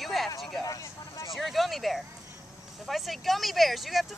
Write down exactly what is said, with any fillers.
You have to go, because you're a gummy bear. So if I say gummy bears, you have to